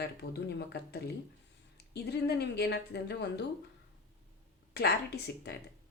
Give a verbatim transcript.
ಇರ್ಬೋದು ನಿಮ್ಮ ಕತ್ತಲ್ಲಿ. ಇದರಿಂದ ನಿಮ್ಗೆ ಏನಾಗ್ತಿದೆ ಅಂದರೆ ಒಂದು ಕ್ಲಾರಿಟಿ ಸಿಗ್ತಾ ಇದೆ.